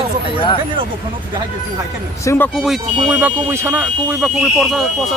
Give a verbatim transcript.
Sing ba kuwi kuwi ba kuwi sana kuwi ba kuwi porsa porsa